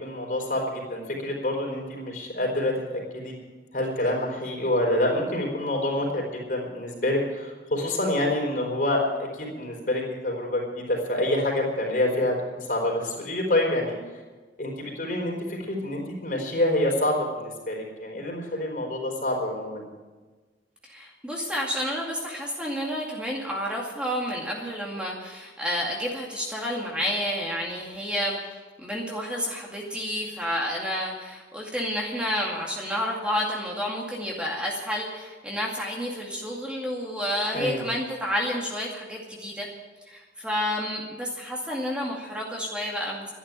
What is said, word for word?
الموضوع صعب جدًا، فكرة برضه إن أنتِ مش قادرة تتأكدي هل كلامها حقيقي والّا لأ، ممكن يكون موضوع متعب جدًا بالنسبة لِك، خصوصًا يعني إن هو أكيد بالنسبة لِك دي تجربة جديدة، فأي حاجة بتعمليها فيها هتكون صعبة. بس قولي لي طيب يعني أنتِ بتقولي إن أنتِ فكرة إن أنتِ تمشّيها هي صعبة بالنسبة لِك، يعني إيه اللي مخلّي الموضوع ده صعب عمومًا؟ بُص، عشان أنا بس حاسة إن أنا كمان أعرفها من قبل لمّا آآ أجيبها تشتغل معايا، يعني هي بنت واحدة صاحبتي، فأنا قُلت إن إحنا عشان نعرف بعض الموضوع ممكن يبقى أسهل إنها تساعدني في الشغل، وهي أيوه. كمان تتعلم شوية حاجات جديدة. فآمم، بس حاسة إن أنا مُحرَجة شوية بقى من